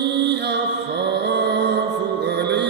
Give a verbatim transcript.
أخاف عليكم